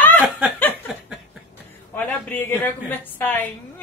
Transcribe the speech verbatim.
Olha a briga, ele vai começar, hein?